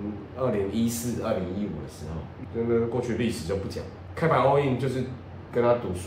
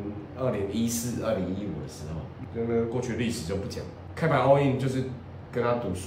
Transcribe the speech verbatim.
二零一四、二零一五的时候，就那个过去历史就不讲。开盘 all in 就是跟他赌输。